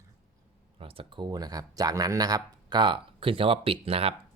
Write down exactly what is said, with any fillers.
รอสักครู่นะครับจากนั้นนะครับก็ขึ้นคำว่าปิดนะครับ